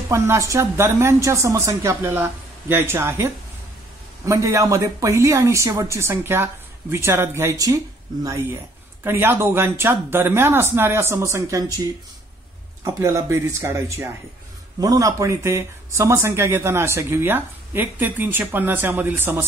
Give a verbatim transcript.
पन्नासच्या दरम्यानच्या समसंख्या आपल्याला घ्यायच्या आहेत. म्हणजे यामध्ये पहिली आणि शेवटची संख्या विचारात घ्यायची नाहीये, कारण या दोघांच्या दरम्यान असणाऱ्या समसंख्यांची आपल्याला बेरीज काढायची आहे. म्हणून आपण इथे समसंख्या घेताना अशा घेऊया. एक ते तीनशे पन्नास यामधील समसंख्या